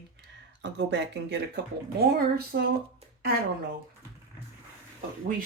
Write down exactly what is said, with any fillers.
I'll go back and get a couple more, so I don't know. But we